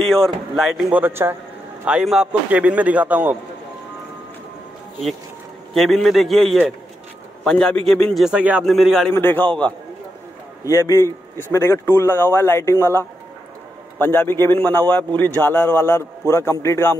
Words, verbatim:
और लाइटिंग बहुत अच्छा है। आइए मैं आपको केबिन में दिखाता हूँ। अब ये केबिन में देखिए, ये पंजाबी केबिन जैसा कि आपने मेरी गाड़ी में देखा होगा। ये अभी इसमें देखिए टूल लगा हुआ है लाइटिंग वाला, पंजाबी केबिन बना हुआ है, पूरी झालर वालर पूरा कंप्लीट काम